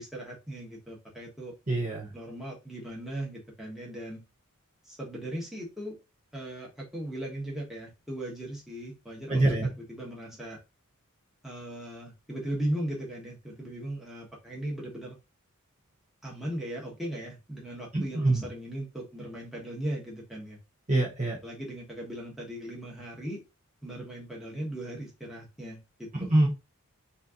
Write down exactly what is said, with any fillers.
Istirahatnya gitu, apakah itu Iya. normal, gimana gitu kan ya, dan sebenarnya sih itu, eee, aku bilangin juga kayak, itu wajar sih, wajar kalau Wajar ya? Kakak tiba-tiba merasa, eee, tiba-tiba bingung gitu kan ya, tiba-tiba bingung, eee, apakah ini benar-benar aman nggak ya, oke nggak ya, dengan waktu yang Mhm. sesering ini untuk bermain padel-nya gitu kan ya. Iya iya. Apalagi dengan Kakak bilang tadi lima hari baru main padelnya, dua hari istirahatnya gitu. Mhm.